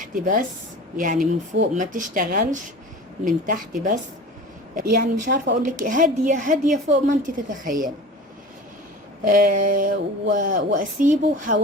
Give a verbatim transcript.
تحت بس، يعني من فوق ما تشتغلش، من تحت بس. يعني مش عارفه اقول لك، هاديه هاديه فوق ما انت تتخيل. أه واسيبه هوا